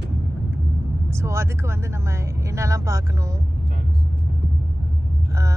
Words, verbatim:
so அதுக்கு வந்து நம்ம என்னெல்லாம் பார்க்கணும்,